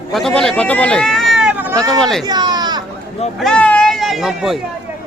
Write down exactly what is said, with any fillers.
কত বলে কত বলে কত বলে নব্বই